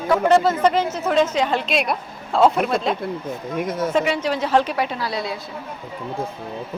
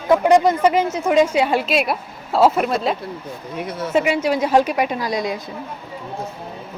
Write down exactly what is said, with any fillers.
कपडे पण सगळ्यांचे थोडेसे हलके आहे का ऑफर मधले? सगळ्यांचे म्हणजे हलके पॅटर्न आलेले असे.